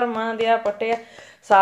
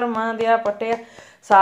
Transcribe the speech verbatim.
માંડ્યા પટે